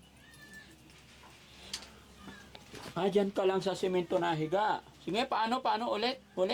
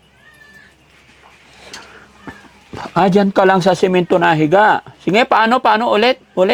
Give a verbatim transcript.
Ah, dyan ka lang sa simento na higa. Sige, paano, paano ulit? Ulit.